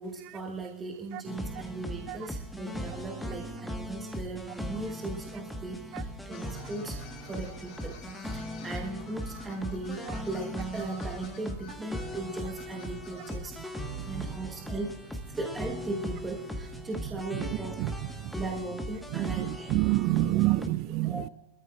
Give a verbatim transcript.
roads or like a engines and the vehicles that develop like animals were a many source of the transports for the people and goods and the like uh, connected different regions and the cultures and also help to help the people to travel from than walking and like